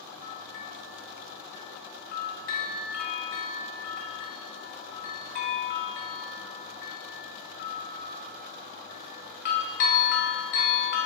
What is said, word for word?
(no speech)